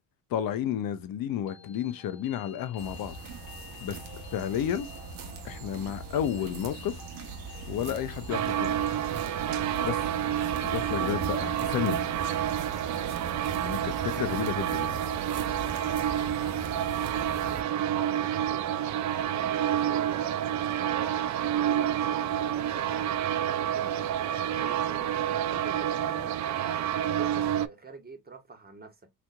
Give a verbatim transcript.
طالعين نازلين واكلين شاربين على القهوة مع بعض. بس فعليا احنا مع اول موقف ولا اي حد يعرف يتكلم. بس بس الجواب بقى في ثانية. ممكن فكرة جميلة جدا. خارج ايه ترفه عن نفسك.